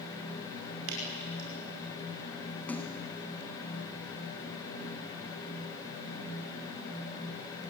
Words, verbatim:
(no speech)